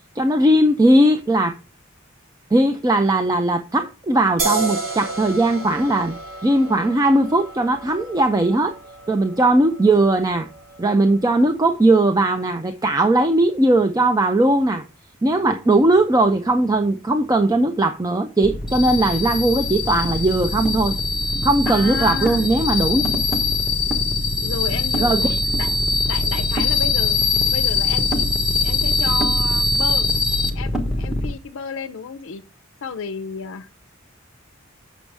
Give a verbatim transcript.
cho nó rim thiệt là thiệt là là là là thấm vào trong một chập thời gian, khoảng là rim khoảng hai mươi phút cho nó thấm gia vị hết. Rồi mình cho nước dừa nè, rồi mình cho nước cốt dừa vào nè, rồi cạo lấy miếng dừa cho vào luôn nè. Nếu mà đủ nước rồi thì không cần không cần cho nước lọc nữa, chỉ cho nên là ragu nó chỉ toàn là dừa không thôi, không cần nước lọc luôn nếu mà đủ. Rồi em hiểu rồi. Đại, đại, đại khái là bây giờ bây giờ là em em sẽ cho bơ, em em phi cái bơ lên đúng không chị? Sau rồi